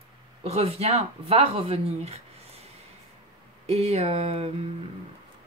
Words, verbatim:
revient, va revenir. Et, euh,